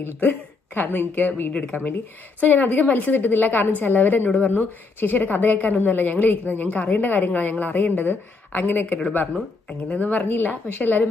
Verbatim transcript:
കാരണം എനിക്ക് വീഡിയോ എടുക്കാൻ വേണ്ടി. സോ ഞാൻ അധികം വലിച്ചു കിട്ടുന്നില്ല. കാരണം ചിലവർ എന്നോട് പറഞ്ഞു, ചേച്ചിയുടെ കഥ കേൾക്കാനൊന്നുമല്ല ഞങ്ങൾ ഇരിക്കുന്നത്, ഞങ്ങൾക്ക് അറിയേണ്ട കാര്യങ്ങളാണ് ഞങ്ങൾ അറിയേണ്ടത്, അങ്ങനെയൊക്കെ എന്നോട് പറഞ്ഞു. അങ്ങനെയൊന്നും പറഞ്ഞില്ല, പക്ഷെ എല്ലാവരും